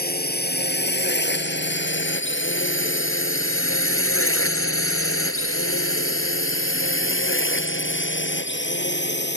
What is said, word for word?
(no speech)